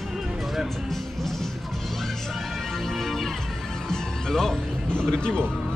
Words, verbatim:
Hello, aperitivo.